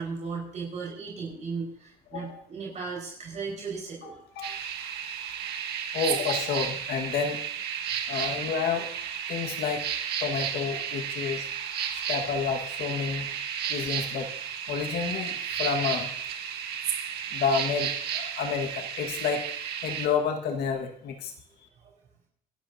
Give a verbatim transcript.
on what they were eating in Nep- Nepal's centuries ago. Oh, for sure. And then uh, you have things like tomato, which is staple of so many cuisines, but originally from uh, the Amer- America. It's like a global culinary mix.